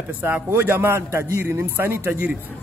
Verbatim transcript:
pesa yako. Wewe jamaa tajiri, ni msanii tajiri.